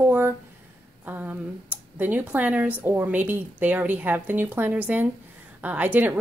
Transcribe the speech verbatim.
for um, the new planners, or maybe they already have the new planners in. Uh, I didn't